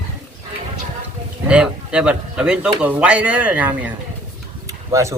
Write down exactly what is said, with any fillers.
แต่แต่บัดตะเวนตกก็ไว้แล้วนะเนี่ยว่า